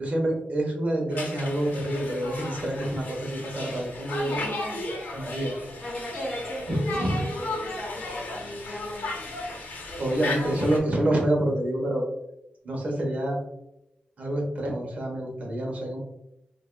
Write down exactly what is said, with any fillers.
Yo siempre, es una desgracia, es algo terrible, pero yo sinceramente es una cosa que pasa a la vida. Obviamente, eso lo, eso lo juega porque digo, pero no sé, sería algo extremo, o sea, me gustaría, no sé,